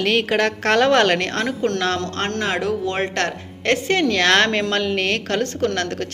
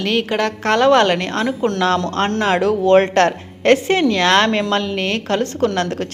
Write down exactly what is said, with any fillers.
ఇక్కడ కలవాలని అనుకున్నాము అన్నాడు వోల్టర్. ఎస్సేన్యా మిమ్మల్ని కలుసుకున్నందుకు